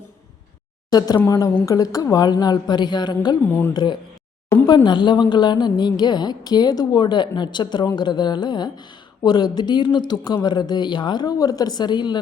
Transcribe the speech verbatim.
நட்சத்திரமான உங்களுக்கு வாழ்நாள் பரிகாரங்கள் மூன்று. ரொம்ப நல்லவங்களான நீங்கள் கேதுவோட நட்சத்திரங்கிறதால ஒரு திடீர்னு துக்கம் வர்றது, யாரோ ஒருத்தர் சரியில்லை